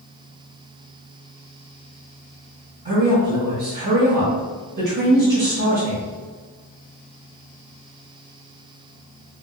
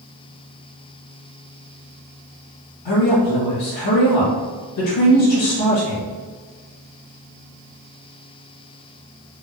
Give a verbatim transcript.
Hurry up, Lois, hurry up. The train's just starting.